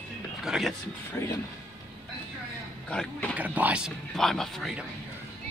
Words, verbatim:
I've got to get some freedom. Gotta, gotta buy some, buy my freedom.